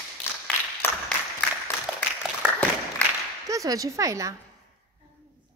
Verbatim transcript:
Cosa ci fai là?